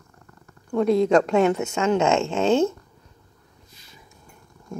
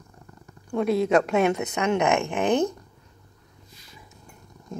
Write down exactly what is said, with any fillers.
What do you got planned for Sunday, hey?